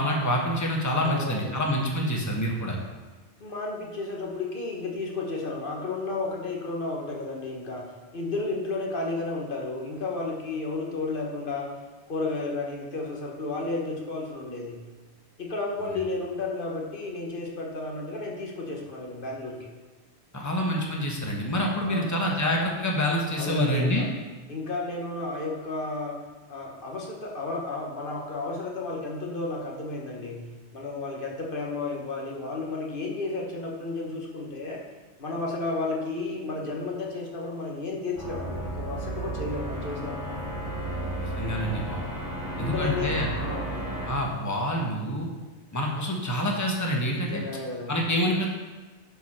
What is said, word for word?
అలాంటి వాకింగ్ చేయడం చాలా మంచిదండి. చాలా మంచి పని చేశారు మీరు కూడా. మా అనిపిచ్చేసేటప్పటికి ఇంక తీసుకొచ్చేసాను. అక్కడున్నా ఒకటే, ఇక్కడున్నా ఒకటే కదండీ ఇంకా. ఇద్దరు ఇంట్లోనే ఖాళీగానే ఉంటారు. ఇంకా వాళ్ళకి ఎవరు తోడు లేకుండా కూరగాయలు గానీ, నిత్యావసర సరుకులు వాళ్ళే తెచ్చుకోవాల్సుండేది. ఇక్కడ అనుకోండి నేనుంటాను కాబట్టి నేను చేసి పెడతాను అన్నట్టుగా నేను తీసుకొచ్చేసుకున్నాను ఇంక బెంగుళూరుకి. చాలా మంచి పని చేశారండి. మరప్పుడు మీరు చాలా జాగ్రత్తగా బ్యాలెన్స్ చేసేవారండి? అవునండి. ఇంకా నేను ఆ యొక్క ఆహ్, అవసరత అవ ఆహ్, మన యొక్క అవసరత వాళ్ళకెంతుందో నాకర్థమైందండి. మనం వాళ్ళకెంత ప్రేమ ఇవ్వాలి, వాళ్ళు మనకి ఏం చేశారు చిన్నప్పటి నుంచి అని చూసుకుంటే, మనం అసల వాళ్ళకి మన జన్మంతా చేసినప్పుడు మనం ఏం తీర్చలేము. ఒక పర్సెంట్ కూడా చేయలేము మనం చేసినా. నిజంగానండి బాబు. ఎందుకంటే ఎందుకంటే ఆ! వాళ్ళు మన కోసం చాలా చేస్తారండి. ఏంటంటే యాహ్! మనకేమనిపి